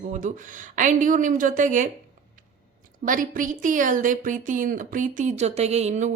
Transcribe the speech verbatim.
ಬಹುದು. ಆ್ಯಂಡ್ ಇವ್ರು ನಿಮ್ಮ ಜೊತೆಗೆ ಬರೀ ಪ್ರೀತಿ ಅಲ್ಲದೆ ಪ್ರೀತಿಯಿಂದ ಪ್ರೀತಿ ಜೊತೆಗೆ ಇನ್ನೂ